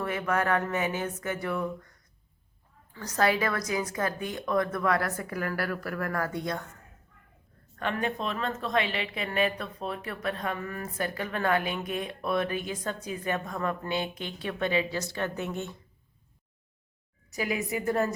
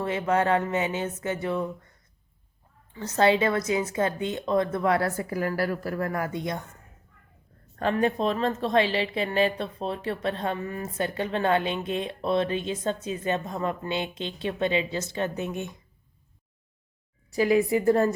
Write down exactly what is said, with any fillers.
बहरहाल मैंने उसका जो साइड है वो चेंज कर दी और दोबारा से कैलेंडर ऊपर बना दिया। हमने फोर मंथ को हाईलाइट करना है तो फोर के ऊपर हम सर्कल बना लेंगे और ये सब चीज़ें अब हम अपने केक के ऊपर एडजस्ट कर देंगे। चलिए इसी दौरान